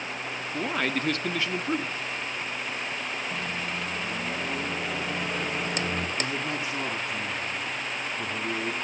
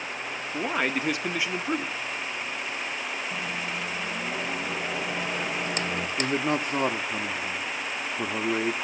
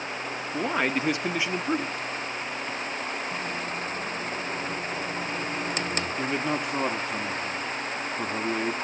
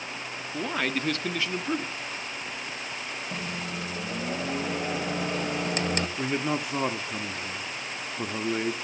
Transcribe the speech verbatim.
Why did his condition improve? They had not thought of punishment, but her rage